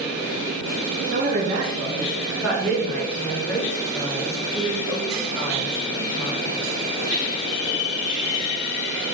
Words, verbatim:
However, Nashville, about midnight, had a great surprise. He was open eyes.